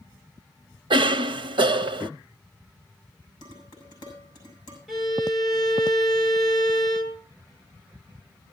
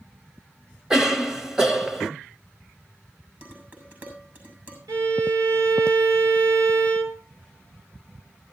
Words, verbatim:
(no speech)